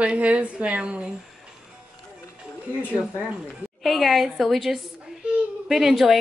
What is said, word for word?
with his family. Here's your family. Hey guys, so we just been enjoying